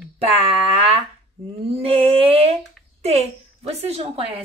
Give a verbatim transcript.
Ba, ne, te. Vocês não conhecem